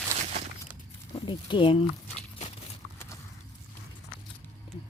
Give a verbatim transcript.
พอได้แกง